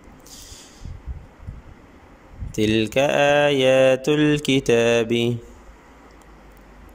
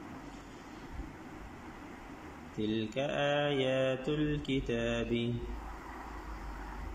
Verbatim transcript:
تلك آيات الكتاب